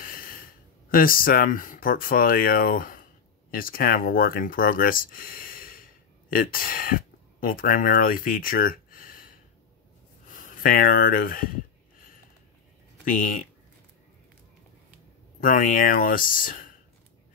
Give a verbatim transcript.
This um, portfolio is kind of a work in progress. It will primarily feature fan art of the Brony analysts